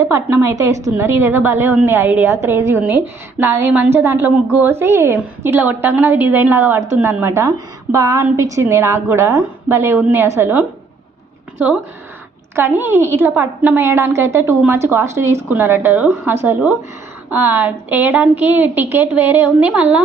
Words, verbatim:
పట్నం అయితే వేస్తున్నారు. ఇదేదో భలే ఉంది, ఐడియా క్రేజీ ఉంది. నాది మంచిగా దాంట్లో ముగ్గు పోసి ఇట్లా కొట్టంగానే అది డిజైన్ లాగా పడుతుంది అనమాట. బాగా అనిపించింది నాకు కూడా, భలే ఉంది అసలు. సో కానీ ఇట్లా పట్నం వేయడానికైతే టూ మచ్ కాస్ట్ తీసుకున్నారట అసలు. వేయడానికి టికెట్ వేరే ఉంది, మళ్ళీ